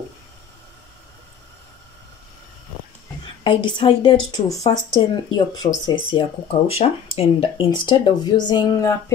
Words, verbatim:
I decided to fasten your process ya kukausha, and instead of using uh,